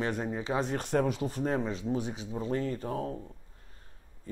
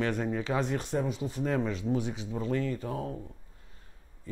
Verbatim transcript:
mesa em minha casa e recebe uns telefonemas de músicos de Berlim, então